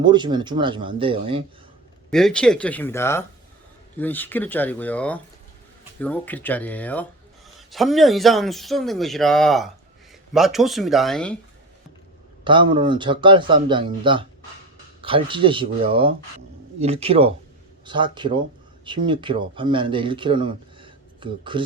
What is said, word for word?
모르시면 주문하시면 안 돼요. 멸치 액젓입니다. 이건 십 킬로그램짜리고요. 이건 오 킬로그램짜리예요. 삼 년 이상 숙성된 것이라 맛 좋습니다. 다음으로는 젓갈 쌈장입니다. 갈치젓이고요. 일 킬로그램, 사 킬로그램, 십육 킬로그램 판매하는데 일 킬로그램는 그 그릇